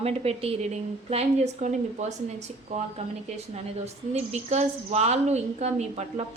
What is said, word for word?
Comment పెట్టి reading claim చేసుకోండి. మీ person నుంచి కాల్ కమ్యూనికేషన్ అనేది వస్తుంది. బికాజ్ వాళ్ళు ఇంకా మీ పట్ల